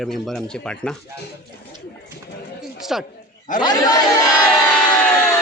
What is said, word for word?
Member आमचे Patna start.